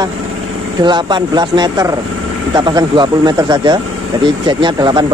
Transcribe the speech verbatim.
delapan belas meter, kita pasang dua puluh meter saja, jadi jetnya delapan belas.